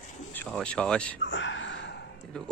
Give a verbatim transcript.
Yavaş yavaş.